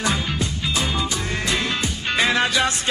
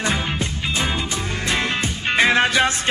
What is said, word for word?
And I just